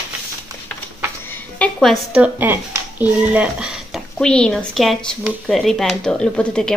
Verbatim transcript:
E questo è il taccuino sketchbook, ripeto, lo potete chiamare